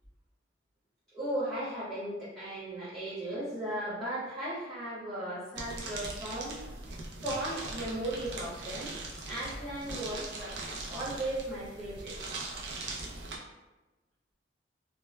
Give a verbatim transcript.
Oh, I haven't in ages, uh, but I have uh, such a fond, fond memories of them. Iceland was uh, always my favorite.